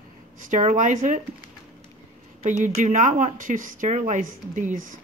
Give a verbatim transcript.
sterilize it. But you do not want to sterilize these